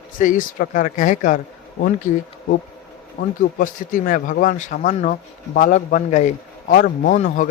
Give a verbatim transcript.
से इस प्रकार कहकर उनकी उप, उनकी उपस्थिति में भगवान सामान्य बालक बन गए और मौन हो गए।